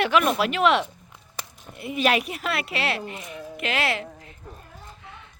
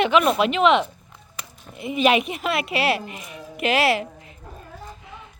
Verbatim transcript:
có lột ở nhau à, dày kia mà kìa kìa